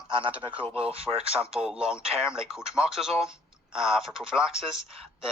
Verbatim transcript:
an antimicrobial, for example, long term, like cotrimoxazole uh, for prophylaxis. The